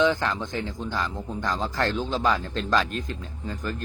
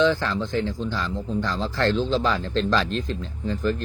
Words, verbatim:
สามเปอร์เซ็นต์เนี่ยคุณถามผมถามว่าไข่ลูกละบาทเนี่ยเป็นบาทยี่สิบเนี่ยเงินเฟ้อ